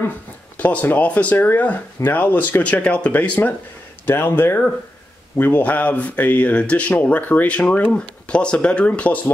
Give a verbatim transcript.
plus an office area. Now let's go check out the basement. Down there we will have a, an additional recreation room plus a bedroom plus